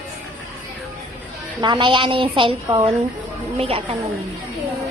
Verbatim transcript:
Mamaya na yung cellphone. Umiga ka naman.